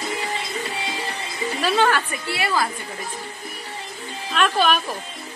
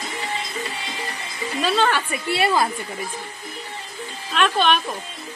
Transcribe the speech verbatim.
नुनू हाथ से किए हाथ से करे आको आको